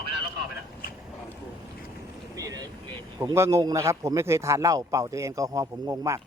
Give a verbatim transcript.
ผมก็งงนะครับผมไม่เคยทานเหล้าเป่าตัวแอลกอฮอล์ผมงงมาก